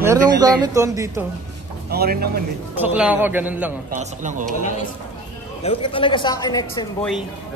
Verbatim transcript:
Meron akong gamit on dito. Ako rin naman eh. Pasok lang ako, ganun lang. Pasok lang oh. Lagot ka talaga sa akin, X M boy.